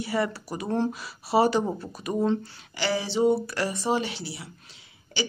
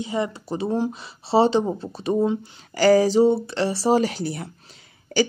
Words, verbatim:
بقدوم خاطب وبقدوم زوج صالح ليها.